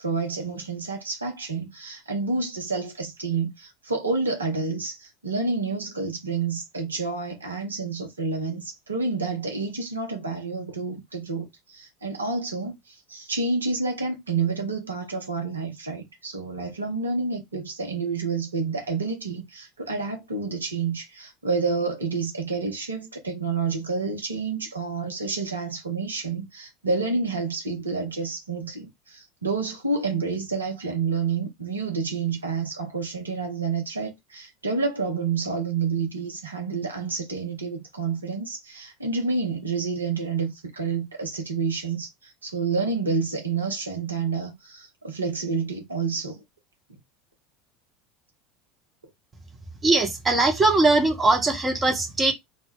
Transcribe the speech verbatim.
provides emotional satisfaction, and boosts the self esteem. For older adults, learning new skills brings a joy and sense of relevance, proving that the age is not a barrier to the growth. And also, change is like an inevitable part of our life, right? So, lifelong learning equips the individuals with the ability to adapt to the change, whether it is a career shift, technological change, or social transformation. The learning helps people adjust smoothly. Those who embrace the lifelong learning view the change as opportunity rather than a threat, develop problem solving abilities, handle the uncertainty with confidence, and remain resilient in difficult uh, situations. So, learning builds the inner strength and uh, flexibility also. Yes, a lifelong learning also help us take